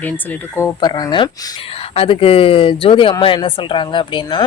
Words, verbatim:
அப்படின்னு சொல்லிட்டு கோவப்படுறாங்க. அதுக்கு ஜோதி அம்மா என்ன சொல்கிறாங்க அப்படின்னா,